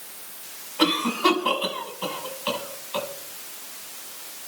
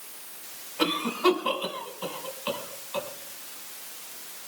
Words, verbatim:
(no speech)